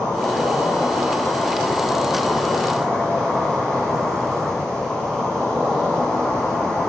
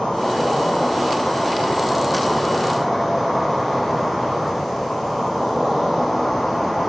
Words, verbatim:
(no speech)